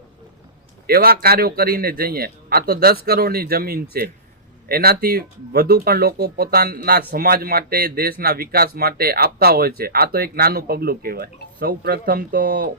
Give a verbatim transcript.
એવા કાર્યો કરીને જઈએ. આ તો દસ કરોડની જમીન છે, એનાથી વધુ પણ લોકો પોતાના સમાજ માટે, દેશના વિકાસ માટે આપતા હોય છે. આ તો એક નાનું પગલું કહેવાય. સૌ પ્રથમ તો